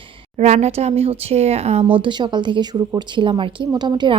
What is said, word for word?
রান্নাটা আমি হচ্ছে মধ্য সকাল থেকে শুরু করছিলাম আর কি। মোটামুটি